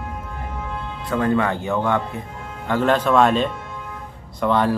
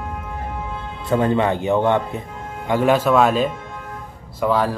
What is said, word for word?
समझ में आ गया होगा आपके। अगला सवाल है सवाल